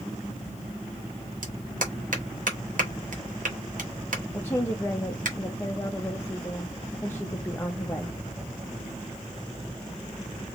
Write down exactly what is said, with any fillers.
We'll change it during the, the farewell to winter season, and she could be on her way.